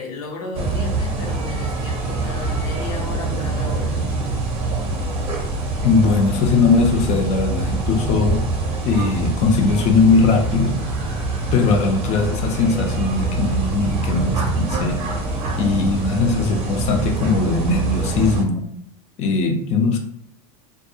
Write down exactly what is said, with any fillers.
Logro dormirme, pero me despierto cada media hora para trabajar. Bueno, eso sí no me sucede, la verdad. Incluso eh, consigo el sueño muy rápido, pero a la otra vez esa sensación de que no, no me quiero descansar y una sensación constante como de nerviosismo. Eh, yo no